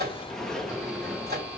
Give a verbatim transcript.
(no speech)